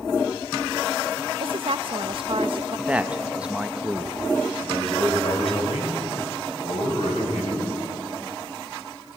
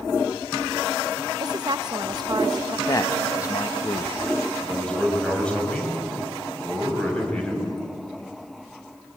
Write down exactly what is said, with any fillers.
This is excellent as far as the That is my clue. That is where the cars are.